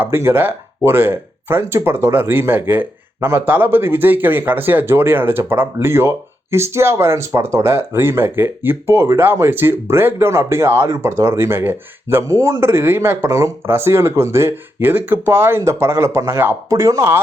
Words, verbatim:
அப்படிங்கிற ஒரு பிரெஞ்சு படத்தோட ரீமேக்கு, நம்ம தளபதி விஜய்க்கு அவங்க கடைசியாக ஜோடியாக நடித்த படம் லியோ, ஹிஸ்டியா வயலன்ஸ் படத்தோட ரீமேக்கு, இப்போது விடாமுயற்சி பிரேக் டவுன் அப்படிங்கிற ஹாலிவுட் படத்தோட ரீமேக்கு. இந்த மூன்று ரீமேக் படங்களும் ரசிகர்களுக்கு வந்து எதுக்குப்பா இந்த படங்களை பண்ணாங்க அப்படி ஒன்றும்